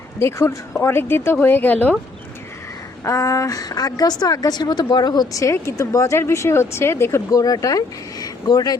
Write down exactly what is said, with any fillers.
দেখুন অনেক দিন তো হয়ে গেল, আগ গাছ তো আগ গাছের মতো বড় হচ্ছে, কিন্তু মজার বিষয় হচ্ছে দেখুন গোড়াটায় গোড়াটায়